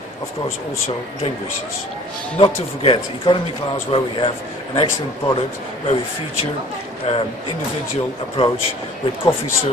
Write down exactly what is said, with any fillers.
Of course, also drink wishes. Not to forget economy class, where we have an excellent product, where we feature um, individual approach with coffee service.